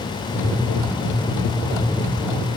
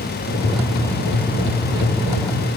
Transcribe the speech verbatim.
(no speech)